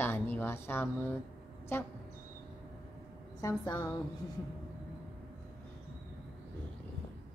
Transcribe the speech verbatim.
にはシャムちゃん、シャムさん